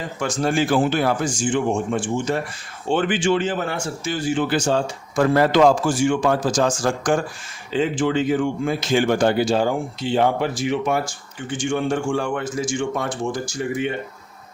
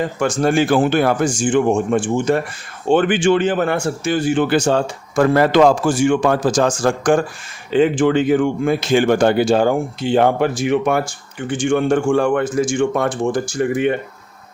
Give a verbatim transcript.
Personally कहूँ तो यहाँ पे ज़ीरो बहुत मजबूत है। और भी जोड़ियाँ बना सकते हो ज़ीरो के साथ, पर मैं तो आपको ज़ीरो पाँच पचास रख कर एक जोड़ी के रूप में खेल बता के जा रहा हूँ कि यहाँ पर ज़ीरो पाँच, क्योंकि ज़ीरो अंदर खुला हुआ इसलिए ज़ीरो पाँच बहुत अच्छी लग रही है।